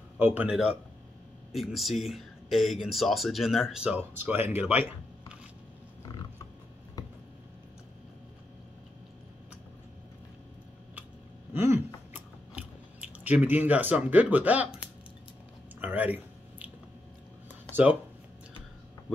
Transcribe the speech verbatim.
Open it up. You can see egg and sausage in there. So let's go ahead and get a bite. Mmm. Jimmy Dean got something good with that. Alrighty. So